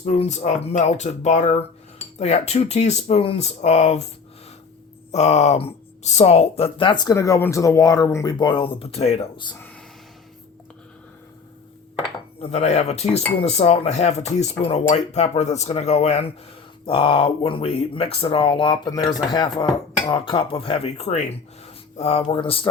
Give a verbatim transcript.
teaspoons of melted butter. I got two teaspoons of um, salt. That, that's going to go into the water when we boil the potatoes. And then I have a teaspoon of salt and a half a teaspoon of white pepper that's going to go in uh, when we mix it all up. And there's a half a, a cup of heavy cream. Uh, we're going to start